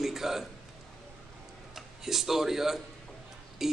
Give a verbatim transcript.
Historia